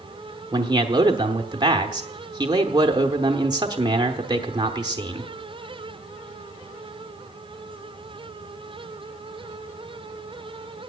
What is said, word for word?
When he had loaded them with the bags, he laid wood over them in such a manner that they could not be seen.